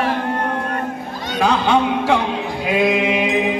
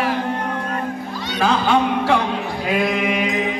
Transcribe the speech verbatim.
Nam công hề